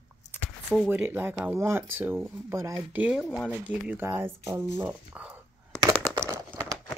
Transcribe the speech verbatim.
fool with it like I want to, but I did want to give you guys a look